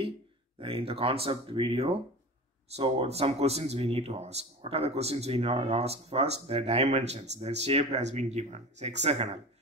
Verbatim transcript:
in the concept video. So some questions we need to ask. What are the questions we need to ask? First, the dimensions. The shape has been given. It's hexagonal.